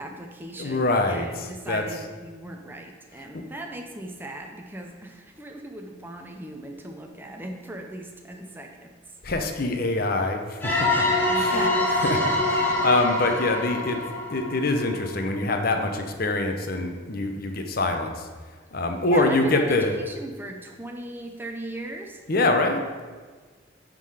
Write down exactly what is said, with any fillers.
application. Right. Decided That's... you weren't right. And that makes me sad because I really would want a human to look at it for at least ten seconds. Pesky A I. um, but yeah, the, it, it, it is interesting when you have that much experience and you, you get silence. Um, or yeah, you get the... for twenty, thirty years? Yeah, right.